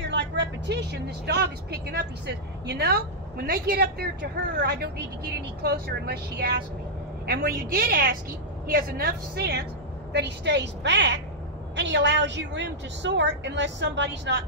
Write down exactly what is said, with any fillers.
Like repetition, this dog is picking up. He says, you know, when they get up there to her, I don't need to get any closer unless she asks me. And when you did ask him, he has enough sense that he stays back and he allows you room to sort unless somebody's not